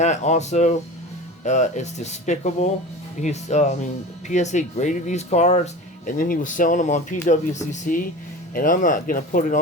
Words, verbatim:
That also uh, is despicable. He's, uh, I mean, P S A graded these cards, and then he was selling them on P W C C, and I'm not going to put it on